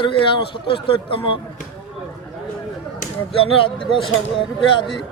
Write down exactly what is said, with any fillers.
ସତସ୍ତରୀତମ ଜନଜାତି ଦିବସ ରୂପେ ଆଜି